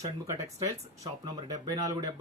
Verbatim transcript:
Shanmukha textiles shop number డెబ్బై నాలుగు